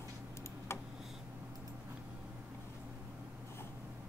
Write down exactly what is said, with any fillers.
(no speech)